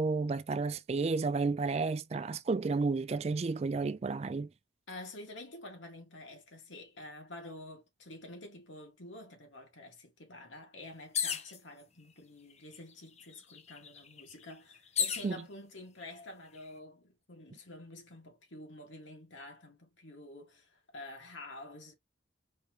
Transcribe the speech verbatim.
o vai a fare la spesa, o vai in palestra, ascolti la musica, cioè giri con gli auricolari. Eh, solitamente quando vado in palestra, sì, eh, vado solitamente tipo due o tre volte alla settimana e a me piace fare appunto gli, gli esercizi ascoltando la musica. Essendo Mm. appunto in palestra vado con- sulla musica un po' più movimentata, un po' più eh, house.